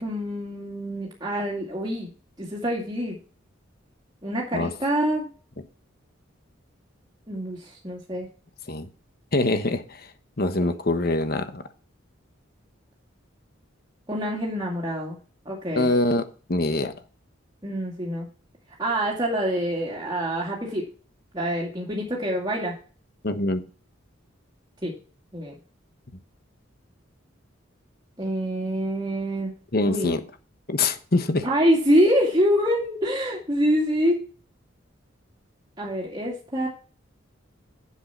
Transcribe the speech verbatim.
Mm, al, uy, eso está difícil. Una No, s- carita, uy, no sé. sí. No se me ocurre nada. Un ángel enamorado. Ok. Mm, ni idea. Mm, sí, no. Ah, esa es la de ah, Happy Feet. La del pingüinito que baila. Ujú. Sí, muy bien. Eh, uy. Cenicienta. Ay, sí, qué bueno. Sí, sí. A ver, esta.